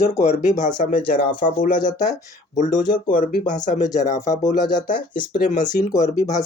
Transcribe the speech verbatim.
Bulldozer को अरबी भाषा में जराफा बोला जाता है बुलडोजर को अरबी भाषा में जराफा बोला जाता है। स्प्रे मशीन को अरबी भाषा